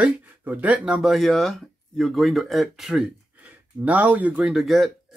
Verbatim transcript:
Okay? So that number here, you're going to add three. Now you're going to get